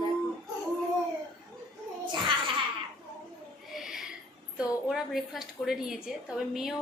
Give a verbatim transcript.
তো ওরা ব্রেকফাস্ট করে নিয়েছে, তবে মেয়েও